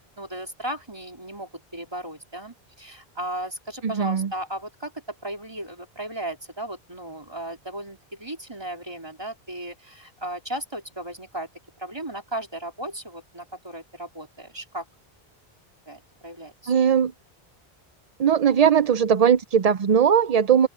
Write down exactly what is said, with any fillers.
ну, вот этот страх не не могут перебороть, да. А скажи, Мгм. пожалуйста, а вот как это проявли э, проявляется, да, вот, ну, а, довольно-таки длительное время, да, ты, а, часто у тебя возникают такие проблемы на каждой работе, вот на которой ты работаешь? Как у тебя это проявляется? Эм, ну, наверно, это уже довольно-таки давно. Я думаю